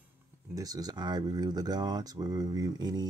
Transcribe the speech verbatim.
This is I Review the Gods, where we review any